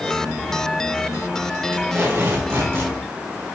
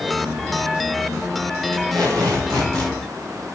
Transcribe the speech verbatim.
(no speech)